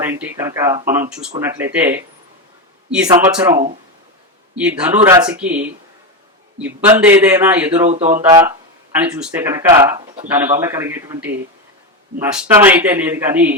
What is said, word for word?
ఏంటి కనుక మనం చూసుకున్నట్లయితే ఈ సంవత్సరం ఈ ధను రాశికి ఇబ్బంది ఏదైనా ఎదురవుతోందా అని చూస్తే కనుక దానివల్ల కలిగేటువంటి నష్టం అయితే లేదు, కానీ